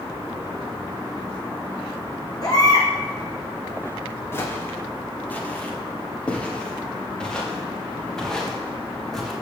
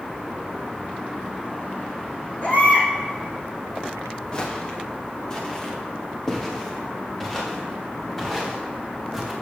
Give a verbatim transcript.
(no speech)